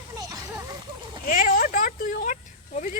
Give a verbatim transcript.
এ ওট ওট তুই ওট অভিজিৎ